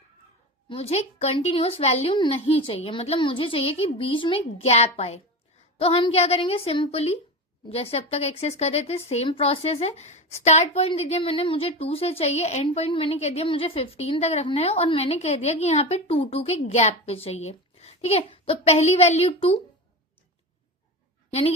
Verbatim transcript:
मुझे continuous value नहीं चाहिए, मतलब मुझे चाहिए कि बीच में गैप आए। तो हम क्या करेंगे, सिंपली जैसे अब तक एक्सेस कर रहे थे सेम प्रोसेस है। स्टार्ट पॉइंट दे दिया मैंने, मुझे टू से चाहिए, एंड पॉइंट मैंने कह दिया मुझे फिफ्टीन तक रखना है, और मैंने कह दिया कि यहाँ पे टू टू के गैप पे चाहिए। ठीक है, तो पहली वैल्यू टू, यानी